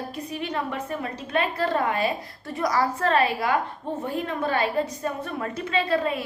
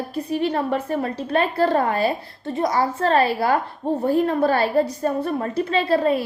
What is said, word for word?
किसी भी नंबर से मल्टीप्लाई कर रहा है तो जो आंसर आएगा वो वही नंबर आएगा जिससे हम उसे मल्टीप्लाई कर रहे हैं।